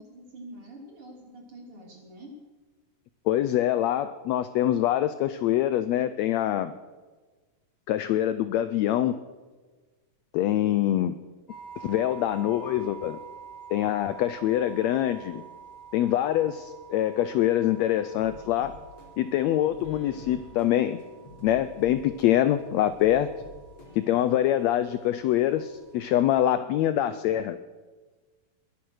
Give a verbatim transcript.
assim, maravilhosas da paisagem, né? Pois é, lá nós temos várias cachoeiras, né? Tem a Cachoeira do Gavião, tem Véu da Noiva, tem a Cachoeira Grande, tem várias é, cachoeiras interessantes lá. E tem um outro município também, né, bem pequeno, lá perto, que tem uma variedade de cachoeiras que chama Lapinha da Serra.